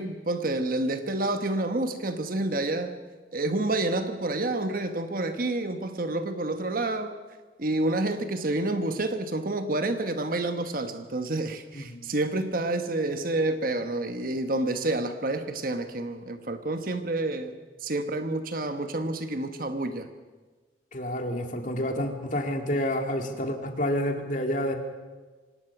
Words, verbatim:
Ponte, el, el de este lado tiene una música, entonces el de allá es un vallenato por allá, un reggaetón por aquí, un Pastor López por el otro lado, y una gente que se vino en buseta, que son como cuarenta, que están bailando salsa. Entonces, siempre está ese, ese peo, ¿no? Y, y donde sea, las playas que sean, aquí en, en Falcón siempre, siempre hay mucha, mucha música y mucha bulla. Claro, y en Falcón que va tanta gente a, a visitar las playas de, de allá, de,